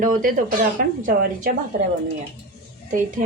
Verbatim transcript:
होते तोपर्यंत आपण ज्वारीच्या भाकऱ्या बनवूया. तर इथे